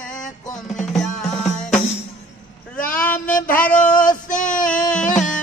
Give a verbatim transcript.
राम भरोसे